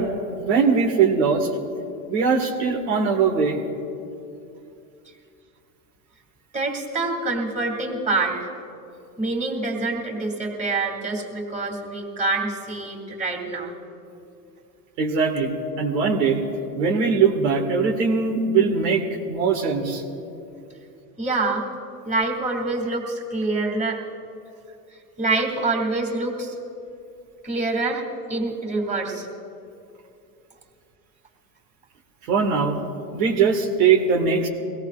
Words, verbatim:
When we feel lost, we are still on our way. That's the comforting part. Meaning doesn't disappear just because we can't see it right now. Exactly. And one day, when we look back, everything will make more sense. Yeah, life always looks clearer. Life always looks clearer in reverse. For now, we just take the next